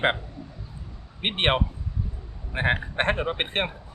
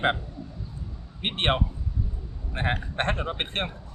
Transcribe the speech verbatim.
แบบนิดเดียวนะฮะแต่ถ้าเกิดว่าเป็นเครื่อง